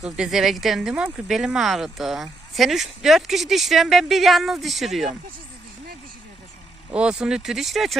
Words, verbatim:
Kız biz eve gidelim diyorum ki belim ağrıdı. Sen üç dört kişi dişiriyorsun, ben bir yalnız dişiriyorum. Olsun, ütü dişiriyor.